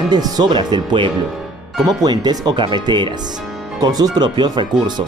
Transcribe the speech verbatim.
grandes obras del pueblo, como puentes o carreteras, con sus propios recursos.